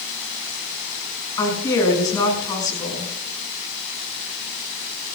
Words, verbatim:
I fear it is not possible.